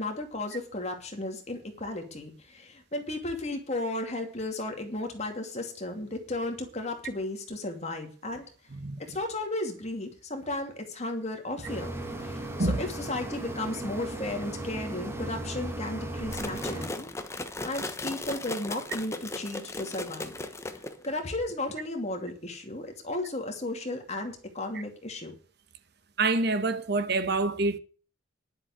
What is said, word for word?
Another cause of corruption is inequality. When people feel poor, helpless, or ignored by the system, they turn to corrupt ways to survive. And it's not always greed, sometimes it's hunger or fear. So, if society becomes more fair and caring, corruption can decrease naturally, and people will not need to cheat to survive. Corruption is not only a moral issue, it's also a social and economic issue. I never thought about it